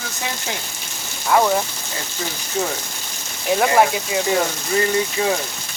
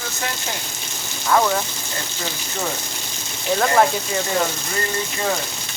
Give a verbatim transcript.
The same thing. I will. It feels good. It looks like it feels good. It feels really good.